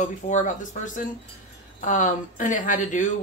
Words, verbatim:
before about this person, um, and it had to do